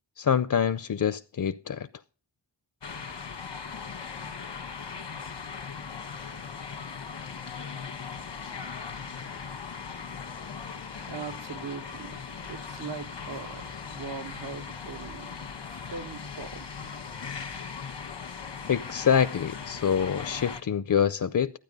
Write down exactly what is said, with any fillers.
Sometimes you just need that. Absolutely. It's like a warm hug in film form. Exactly. So, shifting gears a bit,